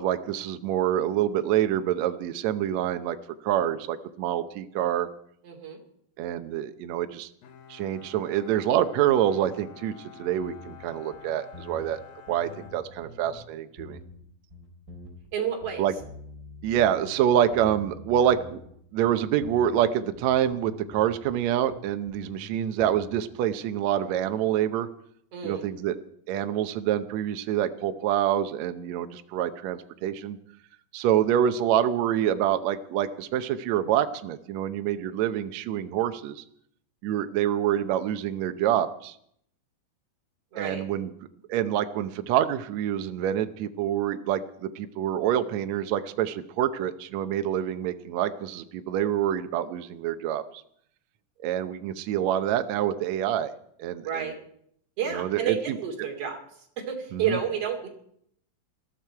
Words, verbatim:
like this is more a little bit later, but of the assembly line, like for cars, like with the Model T car, and uh, you know, it just changed. So it, there's a lot of parallels, I think, too, to today we can kind of look at. Is why that why I think that's kind of fascinating to me. Like, yeah, so like, um, well, like there was a big word like at the time with the cars coming out and these machines that was displacing a lot of animal labor. You know, things that animals had done previously, like pull plows and you know just provide transportation. So there was a lot of worry about like like especially if you're a blacksmith, you know, and you made your living shoeing horses, you were they were worried about losing their jobs. And Right. when and like when photography was invented, people were like the people who were oil painters, like especially portraits, you know, made a living making likenesses of people. They were worried about losing their jobs, and we can see a lot of that now with A I. And and Right. you know, Yeah, there- and they it, did it, lose their jobs. You mhm. know, we don't